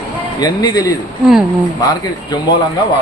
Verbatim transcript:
ఇవన్నీ తెలియదు మార్కెట్ జంబోలంగా